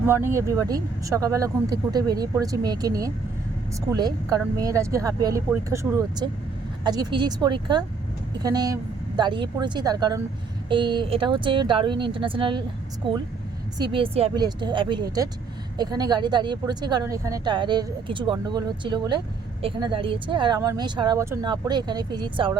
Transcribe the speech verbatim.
Morning everybody. সকালবেলা ঘুম থেকে উঠে বেরিয়ে পড়েছি মেয়েকে নিয়ে স্কুলে, কারণ মেয়ের আজকে হাফ ইয়ারলি পরীক্ষা শুরু হচ্ছে। আজকে ফিজিক্স পরীক্ষা। এখানে দাঁড়িয়ে পড়েছি তার কারণ এই এটা হচ্ছে Darwin international school, CBSE affiliated. এখানে গাড়ি দাঁড়িয়ে পড়েছে কারণ এখানে টায়ারের কিছু গণ্ডগোল হচ্ছিল বলে এখানে দাঁড়িয়েছে। আর আমার মেয়ে সারা বছর না পড়ে এখানে ফিজিক্স আওড়া